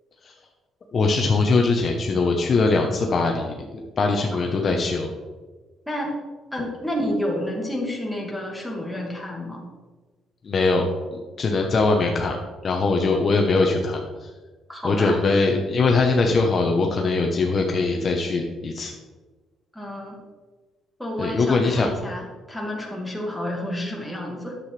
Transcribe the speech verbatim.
我是重修之前去的，我去了两次巴黎，巴黎圣母院都在修。那嗯，那你有能进去那个圣母院看吗？没有，只能在外面看。然后我就我也没有去看，我准好吧，备，因为他现在修好了，我可能有机会可以再去一次。嗯，我我对，也想如果你想，看一下他们重修好以后是什么样子。